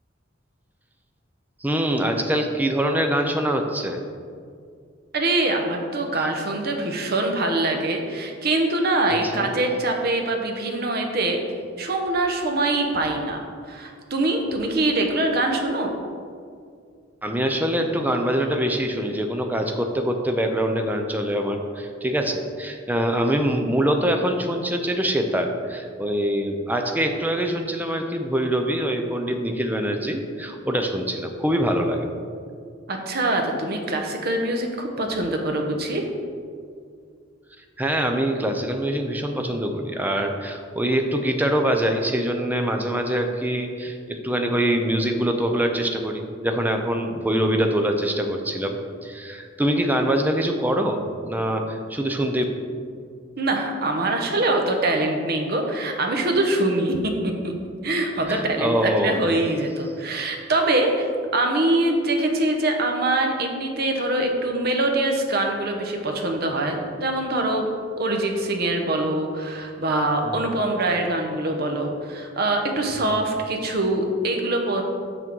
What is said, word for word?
হুম, আজকাল কি ধরনের গান শোনা হচ্ছে? আরে, আমার তো গান শুনতে ভীষণ ভাল লাগে। কিন্তু না, এই আচ্ছা। কাজের চাপে বা বিভিন্ন এতে শোনার সময়ই পাই না। তুমি তুমি কি রেগুলার গান শোনো? আমি আসলে একটু গান বাজনাটা বেশি শুনি, যে কোনো কাজ করতে করতে ব্যাকগ্রাউন্ডে গান চলে আমার। ঠিক আছে। আহ, আমি মূ- মূলত এখন শুনছি হচ্ছে একটু সেতার। ওই আজকে একটু আগে শুনছিলাম আর কি, ভৈরবী, ওই পণ্ডিত নিখিল ব্যানার্জি। ওটা শুনছিলাম, খুবই ভালো লাগে। আচ্ছা, তো তুমি ক্লাসিক্যাল মিউজিক খুব পছন্দ করো বুঝি? হ্যাঁ, আমি ক্লাসিক্যাল মিউজিক ভীষণ পছন্দ করি, আর ওই একটু গিটারও বাজাই, সেই জন্য মাঝে মাঝে আর কি একটুখানি ওই মিউজিকগুলো তোলার চেষ্টা করি, যখন এখন ভৈরবীটা তোলার চেষ্টা করছিলাম। তুমি কি গান বাজনা কিছু করো, না শুধু শুনতে? না, আমার আসলে অত ট্যালেন্ট নেই গো। আমি শুধু শুনি। অত ট্যালেন্ট থাকলে ও। হয়েই যেত। তবে আমি দেখেছি যে আমার এমনিতে ধরো একটু মেলোডিয়াস গানগুলো বেশি পছন্দ হয়। যেমন ধরো অরিজিৎ সিং এর বলো বা অনুপম রায়ের গানগুলো বলো, আহ, একটু সফট কিছু, এইগুলো